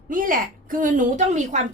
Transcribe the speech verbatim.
นี่แหละคือหนูต้องมีความ